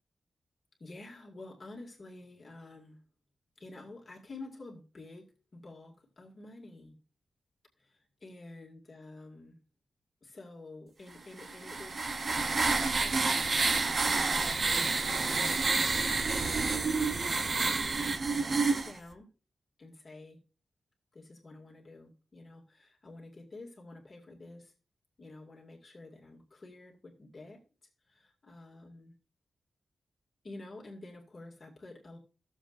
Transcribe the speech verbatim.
Yeah, well, honestly, um, you know, I came into a big bulk of money. And, um, so and and and it was and it was I had to sit down and say, "This is what I wanna do," you know? "I wanna get this, I wanna pay for this, you know, I wanna make sure that I'm cleared with debt." Um, you know, and then, of course, I put a